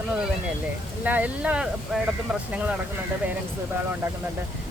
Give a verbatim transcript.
തന്നെയല്ലേ എല്ലാ എല്ലാ ഇടത്തും പ്രശ്നങ്ങൾ നടക്കുന്നുണ്ട്, പേരൻസ് ബഹളം ഉണ്ടാക്കുന്നുണ്ട്.